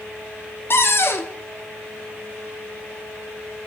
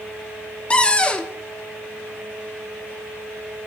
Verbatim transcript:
(no speech)